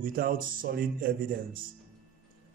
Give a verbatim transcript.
without solid evidence.